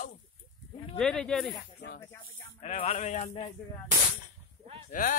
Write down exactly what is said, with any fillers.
Jadi jadi. Ada malam yang ada itu.